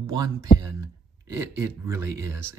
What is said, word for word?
one pen. It, it really is.